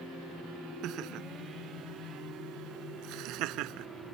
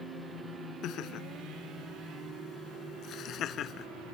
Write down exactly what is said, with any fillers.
(no speech)